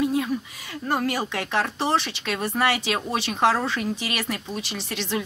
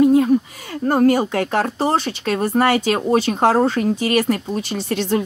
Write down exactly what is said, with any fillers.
временем, ну, мелкой картошечкой. Вы знаете, очень хорошие, интересные получились результаты.